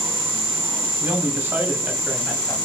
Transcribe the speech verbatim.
We only decided that during that time.